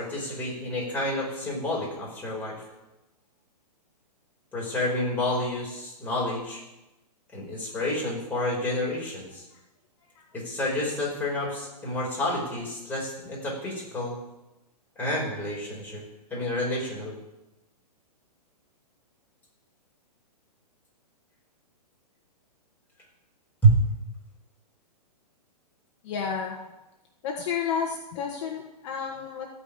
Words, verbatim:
participate in a kind of symbolic afterlife, preserving values, knowledge, and inspiration for generations. It suggests that perhaps immortality is less metaphysical and relationship, I mean relational. Yeah. What's your last question? Um, what